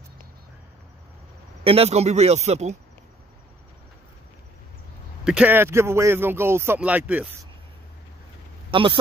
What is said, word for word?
And that's going to be real simple. The cash giveaway is going to go something like this. I'm going to